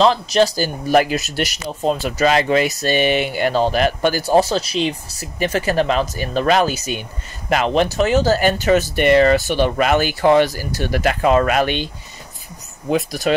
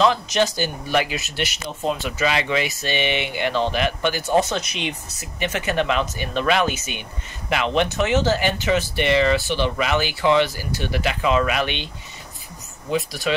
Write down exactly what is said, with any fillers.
not just in like your traditional forms of drag racing and all that, but it's also achieved significant amounts in the rally scene. Now, when Toyota enters their sort of rally cars into the Dakar Rally with the Toyota